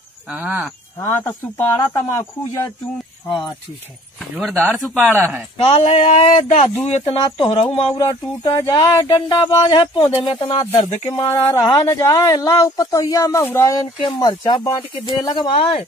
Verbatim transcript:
हाँ हाँ तो सुपारा तमाकू या चून। हाँ ठीक है, जोरदार सुपारा है। कल आए दादू इतना तोहराऊ माउरा टूटा जाए, डंडा बाज है पौधे में इतना दर्द के मारा रहा न जाए। लाओ पतोया माउरा इनके मरचा बांट के दे लगवाए।